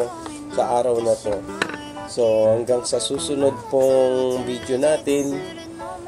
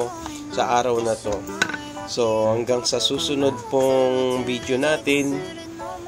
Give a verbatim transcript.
sa araw na to. So hanggang sa susunod pong video natin,